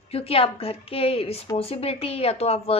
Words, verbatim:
क्योंकि आप घर के रिस्पॉन्सिबिलिटी या तो आप